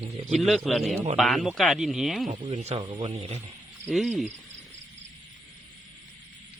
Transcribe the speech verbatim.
กินเลิกแล้วเนี่ยปานโมกล้าดินแห้งออกอื่นเศร้ากับวันนี้ได้เอ้ย